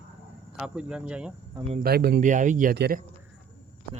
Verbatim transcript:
આપણું જ ગામ છે અહીંયા. અમે ભાઈબંધ બે આવી ગયા અત્યારે